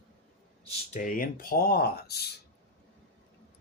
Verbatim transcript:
Stay and pause.